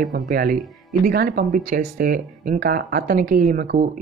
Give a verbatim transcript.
పంపించాలి. ఇది కానీ పంపించేస్తే ఇంకా అతనికి ఈమెకు